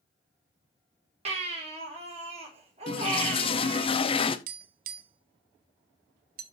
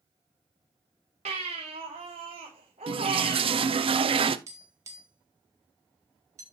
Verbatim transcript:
(no speech)